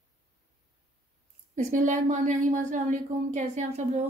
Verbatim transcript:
बिस्मिल्लाहिर्रहमानिर्रहीम। अस्सलाम वालेकुम। कैसे हैं आप सब लोग?